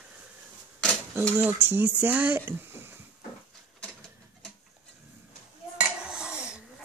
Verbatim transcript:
A little tea set.